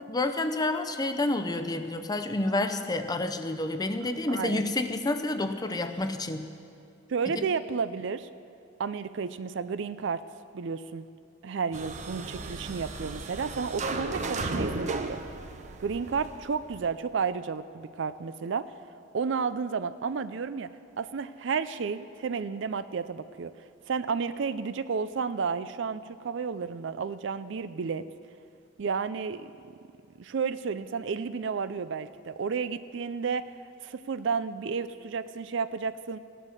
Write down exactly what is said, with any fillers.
Work and travel şeyden oluyor diye biliyorum. Sadece üniversite aracılığıyla oluyor. Benim dediğim mesela Hayır. yüksek lisans ya da doktora yapmak için. Şöyle de Gidip yapılabilir. Amerika için mesela Green Card biliyorsun her yıl bunun çekilişini yapıyor mesela. Sana okuma ve çalışma izni veriyor. Green Card çok güzel, çok ayrıcalıklı bir kart mesela. Onu aldığın zaman ama diyorum ya aslında her şey temelinde maddiyata bakıyor. Sen Amerika'ya gidecek olsan dahi şu an Türk Hava Yolları'ndan alacağın bir bilet yani şöyle söyleyeyim sana elli bine varıyor belki de. Oraya gittiğinde sıfırdan bir ev tutacaksın, şey yapacaksın.